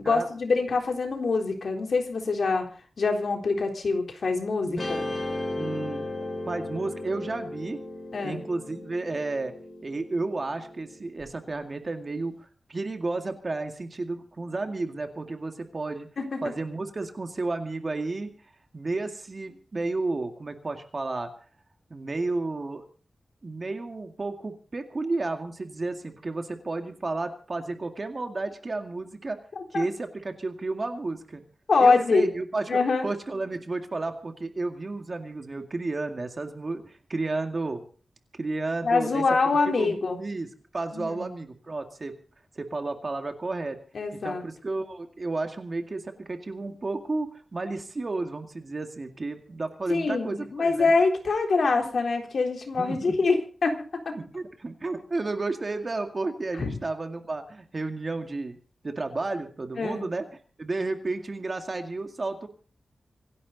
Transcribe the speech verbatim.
Gosto de brincar fazendo música. Não sei se você já, já viu um aplicativo que faz música. Hum, faz música? Eu já vi. É. Inclusive, é, eu acho que esse, essa ferramenta é meio perigosa pra, em sentido com os amigos, né? Porque você pode fazer músicas com seu amigo aí, meio assim, meio, como é que pode falar? Meio, meio um pouco peculiar, vamos dizer assim, porque você pode falar, fazer qualquer maldade que a música, que esse aplicativo cria uma música. Eu sei, Pode. eu particu- Aham. particularmente vou te falar porque eu vi uns amigos meus criando essas, mu- criando, Pra criando nesse zoar o aplicativo amigo. isso, para zoar o Uhum. amigo. Pronto, você, você falou a palavra correta. Então, por isso Exato. que eu, eu acho meio que esse aplicativo um pouco malicioso, vamos dizer assim, porque dá para fazer muita coisa Sim, com ele, mas é né? aí que tá a graça, né? Porque a gente morre de rir. Eu não gostei não, porque a gente estava numa reunião de, de trabalho, todo mundo, É. né? E de repente o engraçadinho solta